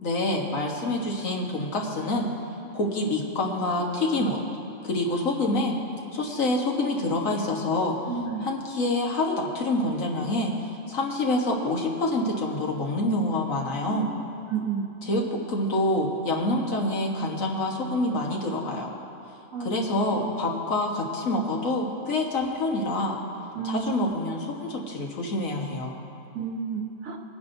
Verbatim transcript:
네, 말씀해주신 돈가스는 고기 밑간과 튀김옷, 그리고 소금에 소스에 소금이 들어가 있어서 한 음. 끼에 하루 나트륨 권장량의 삼십에서 오십 퍼센트 정도로 먹는 경우가 많아요. 음음. 제육볶음도 양념장에 간장과 소금이 많이 들어가요. 아 그래서 밥과 같이 먹어도 꽤 짠 편이라 자주 음. 먹으면 소금 섭취를 조심해야 해요. 음.